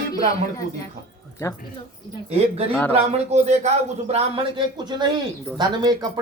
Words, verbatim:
ब्राह्मण को देखा। क्या? एक गरीब ब्राह्मण को देखा, उस ब्राह्मण के कुछ नहीं, धन में कपड़े